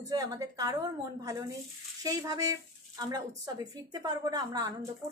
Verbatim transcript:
পুজোয় আমাদের কারোর মন ভালো নেই, সেইভাবে আমরা উৎসবে ফিরতে পারবো না, আমরা আনন্দ